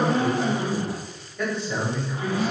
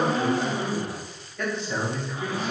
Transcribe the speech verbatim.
Get the sound.